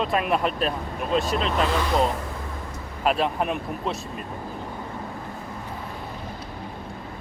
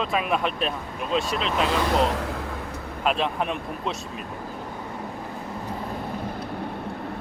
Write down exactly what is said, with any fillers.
장난할 때 요거 실을 따갖고 가장 하는 분꽃입니다.